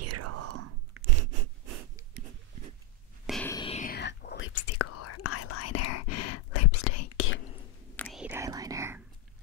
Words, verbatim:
beautiful. Lipstick or eyeliner? Lipstick. I hate eyeliner.